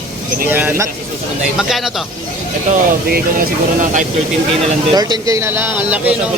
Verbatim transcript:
Yan. Mag magkano to? Ito, bigay ko na siguro na kahit thirteen K na lang din. thirteen K na lang, ang laki no.